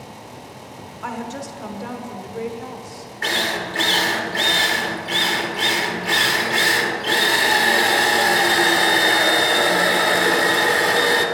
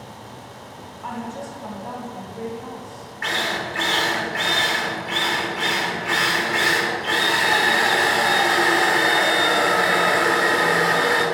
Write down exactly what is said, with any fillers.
I have just come down from the great house.